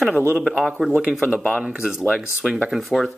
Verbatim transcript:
kind of a little bit awkward looking from the bottom because his legs swing back and forth.